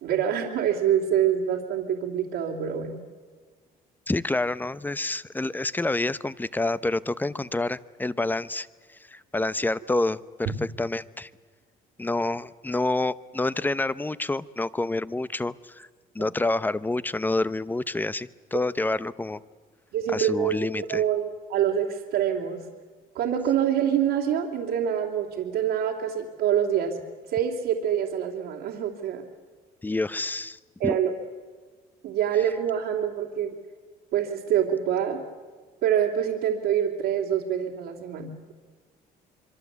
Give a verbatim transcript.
pero a veces es bastante complicado, pero bueno. Sí, claro, ¿no? Es, el- es que la vida es complicada, pero toca encontrar el balance, balancear todo perfectamente. No, no, no entrenar mucho, no comer mucho, no trabajar mucho, no dormir mucho y así. Todo llevarlo como Yo a siempre su límite. voy a los extremos. Cuando conocí el gimnasio, entrenaba mucho, entrenaba casi todos los días, seis, siete días a la semana, o sea, Dios. era loco. Ya le fui bajando porque pues estoy ocupada, pero después intento ir tres, dos veces a la semana.